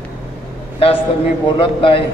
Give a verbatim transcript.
जास्त मी बोलत नाही.